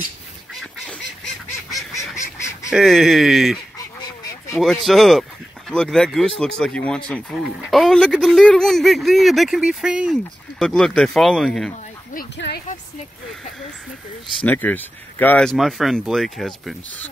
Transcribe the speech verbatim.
Hey, what's up? Look, that goose looks like he wants some food. Oh, look at the little one, Big D. They can be friends. Look, look, they're following him. Wait, can I have Snickers? Snickers? Snickers. Guys, my friend Blake has been